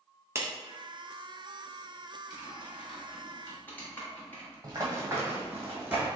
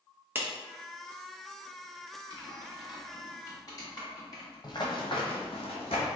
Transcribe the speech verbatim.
(no speech)